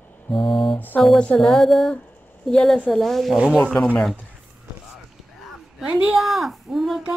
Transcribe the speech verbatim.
Agua salada, ya la salada. Ahora un volcán humeante. Buen día, un volcán.